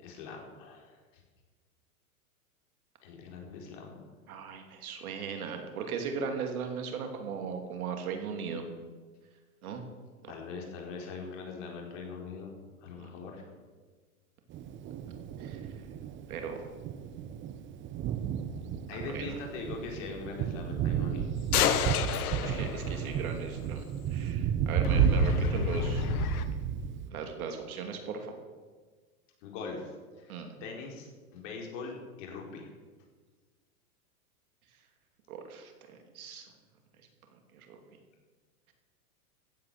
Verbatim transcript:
Islam. El Grande Islam. Ay, me suena. Porque ese Gran Slam me suena como, como a Reino Unido, ¿no? Tal vez, tal vez hay un Gran Slam en Reino Unido, a lo mejor. Pero, Ahí a de ver, pista te digo que sí hay un Gran Slam en Reino Unido. es que, es que ese Gran Slam. A ver, me, me repito los, las, las opciones, por favor. Golf, Mm, tenis, béisbol y rugby. golf, tenis, béisbol y rugby.